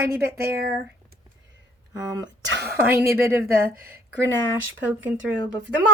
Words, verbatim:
tiny bit there. Um, tiny bit of the Grenache poking through, but for the most